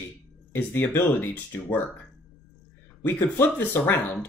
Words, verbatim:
is the ability to do work. We could flip this around